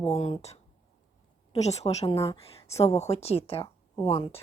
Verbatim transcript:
want. Дуже схоже на слово хотіти. Want.